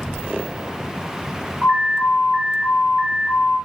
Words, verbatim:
(no speech)